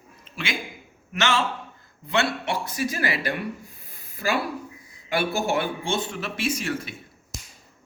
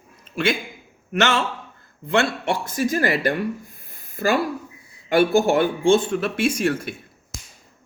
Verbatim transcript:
Okay. Now one oxygen atom from alcohol goes to the P C l three.